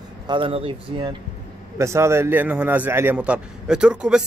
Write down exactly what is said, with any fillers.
هذا نظيف زين، بس هذا لانه نازل عليه مطر اتركه بس